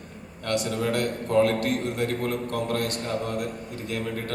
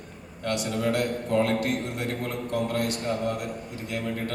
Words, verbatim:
ആ സിനിമയുടെ ക്വാളിറ്റി ഒരു തരി പോലും കോംപ്രമൈസ് ആവാതെ ഇരിക്കാൻ വേണ്ടിയിട്ട്